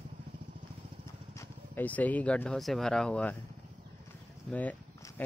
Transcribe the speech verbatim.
ऐसे ही गड्ढों से भरा हुआ है। मैं